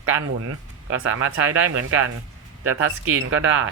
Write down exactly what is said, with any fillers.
การหมุนก็สามารถใช้ได้เหมือนกันจะทัชสกรีนก็ได้